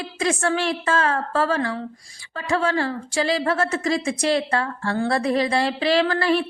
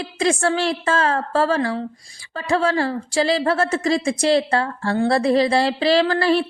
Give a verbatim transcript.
त्रिसमेता पवन पठवन चले भगत कृत चेता। अंगद हृदय प्रेम नहीं